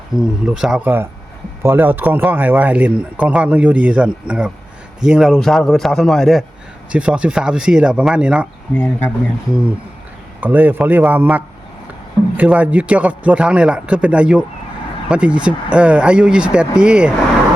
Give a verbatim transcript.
อืมลูกสาวก็พอแล้วกองท่องให้ว่าให้เล่นกองท่องต้องอยู่ดีซั่นนะครับจริงแล้วลูกสาวก็เป็นสาวสน้อยเด้อสิบสอง สิบสาม สิบสี่แล้วประมาณนี้เนาะแม่นครับแม่นอืมก็เลยพอเรียกว่ามักคือว่าเกี่ยวกับรถถังนี่ล่ะคือเป็นอายุวันที่ยี่สิบเอ่ออายุยี่สิบแปดปี